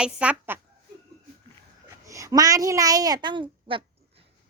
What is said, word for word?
ไอ้ซับอ่ะมาทีไรอ่ะต้องแบบ